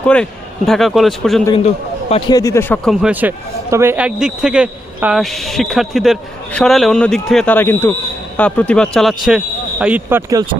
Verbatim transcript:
করে ঢাকা কলেজ পর্যন্ত কিন্তু পাঠিয়ে দিতে সক্ষম হয়েছে। তবে একদিক থেকে শিক্ষার্থীদের সরালে অন্য দিক থেকে তারা কিন্তু প্রতিবাদ চালাচ্ছে, ইট পাটকেল